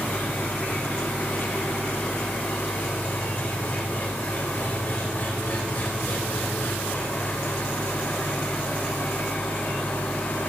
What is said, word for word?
(no speech)